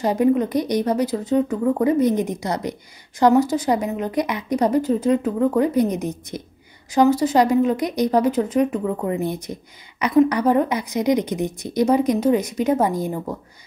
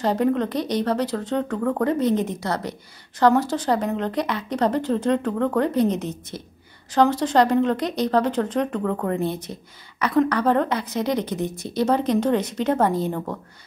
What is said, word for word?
সয়াবিনগুলোকে এইভাবে ছোটো ছোটো টুকরো করে ভেঙে দিতে হবে। সমস্ত সয়াবিনগুলোকে একইভাবে ছোটো ছোটো টুকরো করে ভেঙে দিচ্ছি। সমস্ত সয়াবিনগুলোকে এইভাবে ছোটো ছোটো টুকরো করে নিয়েছি। এখন আবারও এক সাইডে রেখে দিচ্ছি। এবার কিন্তু রেসিপিটা বানিয়ে নেব।